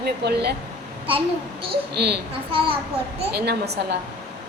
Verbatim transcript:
தண்ணி போடல தண்ணி ஊற்றி மசாலா போட்டு என்ன மசாலா